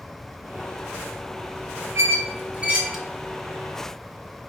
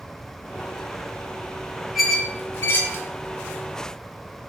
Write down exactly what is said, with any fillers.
(no speech)